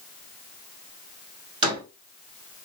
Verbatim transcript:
(no speech)